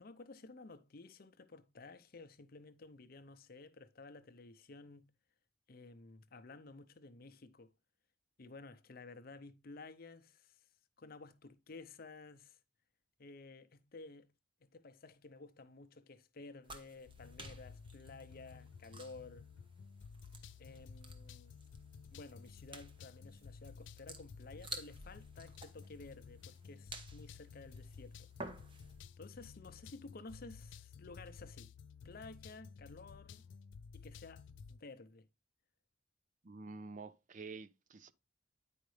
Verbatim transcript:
No me acuerdo si era una noticia, un reportaje o simplemente un video, no sé, pero estaba en la televisión em, hablando mucho de México. Y bueno, es que la verdad vi playas con aguas turquesas, eh, este, este paisaje que me gusta mucho, que es verde, palmeras, playa, calor. em, bueno, mi ciudad también es una ciudad costera con playa, pero le falta este toque verde porque es muy cerca del desierto. Entonces, no sé si tú conoces lugares así. Playa, calor y que sea verde. Mm, ok, quis-